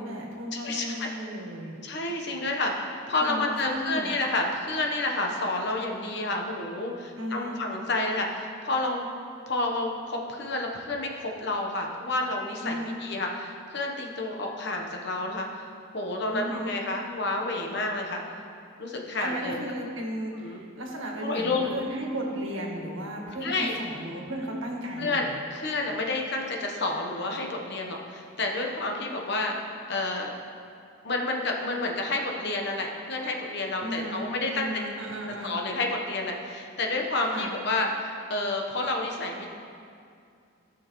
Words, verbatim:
แหละพูดใมาก ช่ๆ ๆ ใช่จริง ๆ ด้วยค่ะ พอเรามาเจอเพื่อนนี่แหละค่ะ เพื่อนนี่แหละค่ะสอนเราอย่างดีค่ะ โอ้โฮ อืจำฝังใจม เลยค่ะ พอเรา พอเราคบเพื่อน แล้วเพื่อนไม่คบเราค่ะ เพราะว่าเรานิอืสัยไม่ดีม ค่ะ เพื่อนตีตัวออกห่างจากเรานะคะ โอ้โฮ ตอนนั้นทอือฮึ ำไงคะ ว้าเหว่มากเลยค่ะ รู้สึกห่าอันนั้นคงเลย ือเป็นอือฮึ ลักษณะเปพ็นวเหมัืยรุน่น เพื่อนให้บทเรียน หรือว่าเพื่อใชนแค่่ สอน หรือว่าเพื่อนเขาตั้งใจเพื่อน ยังไง? เพื่อนน่ะไม่ได้ตั้งใจจะสอน หรือว่าให้บทเรียนหรอก แต่ด้วยความที่แบบว่า เอ่อ มัน มันกับ มันเหมือนกับให้บทเรียนนั่นแหละ เพื่อนให้บทเรียนเรา แต่อือฮึ เขาไม่ได้ตั้งใจๆ อา จะสอน หรือให้ๆ ๆ บทเรียนน่ะ แต่ด้วยความคที่่ะ แบบว่า เอ่อ เพราะเรานิสัยไม่